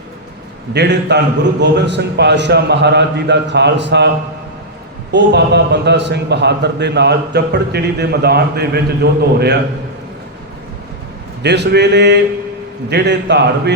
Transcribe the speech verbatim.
ਜਿਹੜੇ ਧੰਨ ਗੁਰੂ ਗੋਬਿੰਦ ਸਿੰਘ ਪਾਤਸ਼ਾਹ ਮਹਾਰਾਜ ਜੀ ਦਾ ਖਾਲਸਾ ਉਹ ਬਾਬਾ ਬੰਦਾ ਸਿੰਘ ਬਹਾਦਰ ਦੇ ਨਾਲ ਚੱਪੜਚਿੜੀ ਦੇ ਮੈਦਾਨ ਦੇ ਵਿੱਚ ਯੁੱਧ ਹੋ ਰਿਹਾ, ਜਿਸ ਵੇਲੇ ਜਿਹੜੇ ਧਾਰਮਿਕ